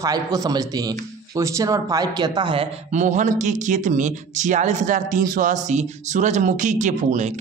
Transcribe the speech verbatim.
Five को समझते हैं। क्वेश्चन नंबर फाइव कहता है मोहन के खेत में छियालीस हजार तीन सौ अस्सी सूरजमुखी के फूल हैं।